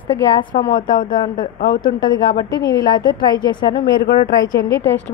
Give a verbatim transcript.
Gas form అవుతా అవుతుంటుంది కాబట్టి నేను ఇలా అయితే ట్రై చేశాను. మీరు కూడా ట్రై చేయండి. టేస్ట్